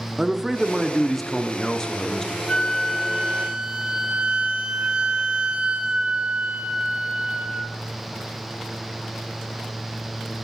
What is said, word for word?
I'm afraid that my duties call me elsewhere, Mister